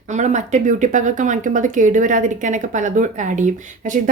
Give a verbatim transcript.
നമ്മൾ മറ്റേ ബ്യൂട്ടി പാക്കൊക്കെ വാങ്ങിക്കുമ്പോൾ അത് കേടുവരാതിരിക്കാനൊക്കെ പലതും ആഡ് ചെയ്യും. പക്ഷേ